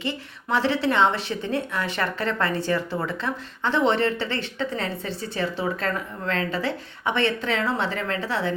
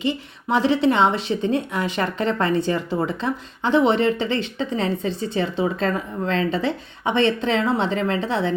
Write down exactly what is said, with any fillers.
മധുരത്തിന് ആവശ്യത്തിന് ശർക്കര പാനി ചേർത്ത് കൊടുക്കാം. അത് ഓരോരുത്തരുടെ ഇഷ്ടത്തിനനുസരിച്ച് ചേർത്ത് കൊടുക്കാൻ വേണ്ടത്. അപ്പോൾ എത്രയാണോ മധുരം വേണ്ടത് അതനുസരിച്ച്